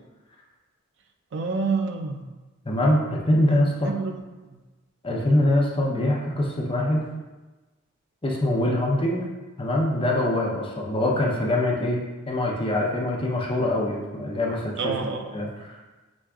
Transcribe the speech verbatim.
اه. تمام. الفيلم ده يا اسطى، ايوه. الفيلم ده يا اسطى بيحكي قصة واحد اسمه ويل هانتنج. تمام. ده بواب اصلا، بواب كان في جامعة ايه ام اي تي. عارف ام اي تي مشهورة قوي، اللي هي اه. ماساتشوستس. اه.